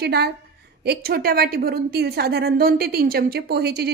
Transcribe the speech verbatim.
डाळ, एक छोट्या वाटी भरून तीळ, साधारण दोन ते तीन चमचे, पोहेचे जे